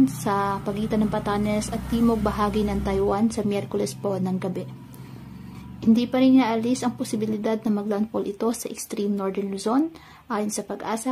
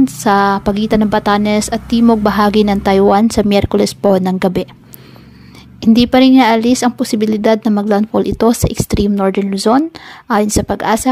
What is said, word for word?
sa pagitan ng Batanes at timog bahagi ng Taiwan sa Miyerkules po ng gabi. Hindi pa rin inaalis ang posibilidad na maglandfall ito sa extreme northern Luzon. Ayon sa Pag-asa,